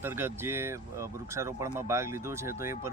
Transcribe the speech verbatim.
અંતર્ગત જે વૃક્ષારોપણમાં ભાગ લીધો છે તો એ પર